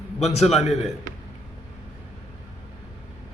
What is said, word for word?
बन्सल आलेले आहेत.